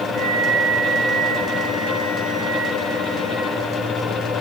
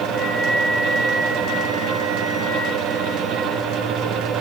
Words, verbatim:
(no speech)